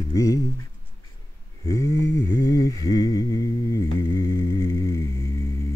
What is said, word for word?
lui.